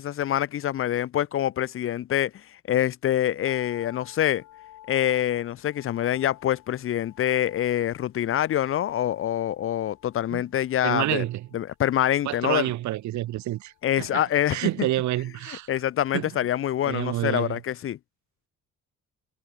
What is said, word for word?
esa semana quizás me den pues como presidente, este, eh, no sé, eh, no sé, quizás me den ya pues presidente eh, rutinario, ¿no? O, o, o totalmente ya de- Permanente. de- permanente, Cuatro ¿no? De- años para que sea presidente. esa, eh, Estaría bueno, exactamente, estaría muy bueno, estaría no muy sé, la verdad bien. que sí.